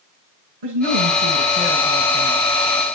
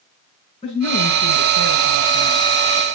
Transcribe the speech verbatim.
But no one seemed to care about that.